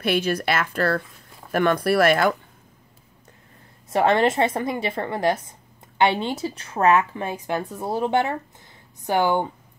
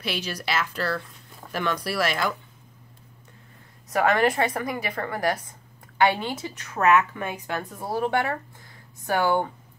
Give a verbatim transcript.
pages after the monthly layout. So I'm going to try something different with this. I need to track my expenses a little better. So